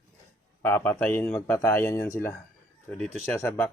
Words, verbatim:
Papatayin, magpatayan yan sila. So dito siya sa back.